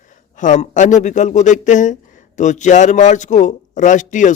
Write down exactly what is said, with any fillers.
हम अन्य विकल्प को देखते हैं तो चार मार्च को राष्ट्रीय